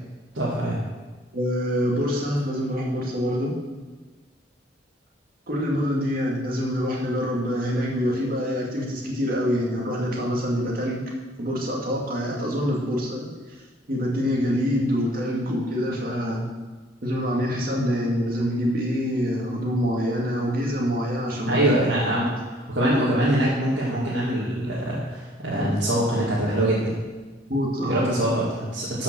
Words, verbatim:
تحفة. آه، بورصة لازم نروح بورصة برضه. كل المدن دي يعني لازم نروح نجرب هناك، بيبقى في بقى اكتيفيتيز كتير قوي يعني. هنروح نطلع مثلا يبقى تلج في بورصة أتوقع، يعني أظن في بورصة يبقى الدنيا جليد وتلج وكده، ف لازم نبقى عاملين حسابنا يعني. لازم نجيب إيه، هدوم معينة وجزم معينة عشان ايوه الموضوع. احنا، وكمان وكمان هناك ممكن احنا ممكن نعمل آه، آه، نتسوق هناك، هتبقى حلوة جدا. مظبوط ايه رأيك اه. تسوق تتس-